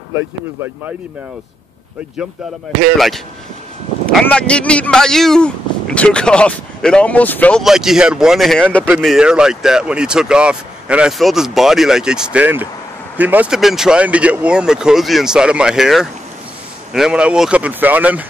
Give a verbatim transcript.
like he was like Mighty Mouse, like jumped out of my hair like, I'm not getting eaten by you, and took off. It almost felt like he had one hand up in the air like that when he took off, and I felt his body like extend. He must have been trying to get warm or cozy inside of my hair. And then when I woke up and found him,